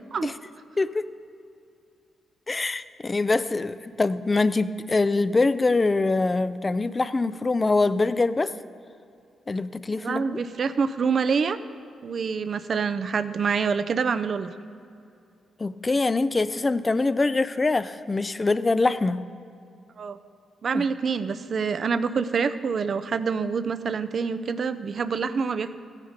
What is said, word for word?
يعني بس. طب ما انتي بت... البرجر آه، بتعمليه بلحمة مفرومة، هو البرجر بس اللي بتاكليه في بعمل اللحمة؟ بفراخ مفرومة ليا، ومثلا لحد معايا ولا كده بعمله لحم. اوكي، يعني انتي اساسا بتعملي برجر فراخ مش برجر لحمة. اه، بعمل الاتنين، بس انا باكل فراخ، ولو حد موجود مثلا تاني وكده بيحبوا اللحمة ما بياكل.